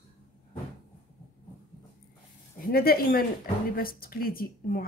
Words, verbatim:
هنا دائما اللباس التقليدي